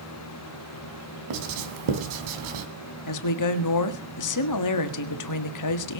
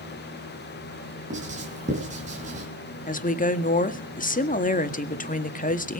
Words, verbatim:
As we go north, the similarity between the coast